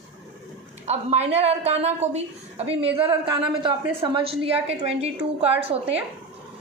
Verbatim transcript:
अब minor arcana को भी, अभी मेजर अरकाना में तो आपने समझ लिया कि ट्वेंटी टू कार्ड्स होते हैं,